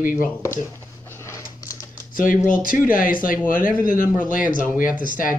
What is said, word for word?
We roll two. So we roll two dice, like whatever the number lands on, we have to stack